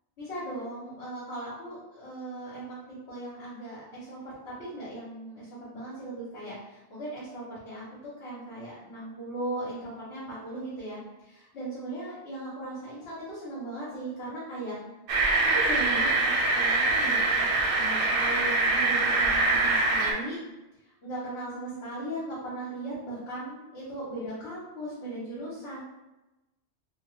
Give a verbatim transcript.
Bisa dong, eee, kalau aku, eee, emang tipe yang agak ekstrovert, tapi nggak yang ekstrovert banget sih, lebih kayak mungkin ekstrovertnya aku tuh kayak kayak enam puluh, introvertnya empat puluh gitu ya. Dan sebenarnya yang aku rasain saat itu seneng banget sih, karena kayak aku bener-bener dapet, eee, apa ya, dapet, eee, hal yang dulu tuh nggak tahu sama sekali, nggak kenal sama sekali, yang nggak pernah lihat bahkan, itu beda kampus, beda jurusan.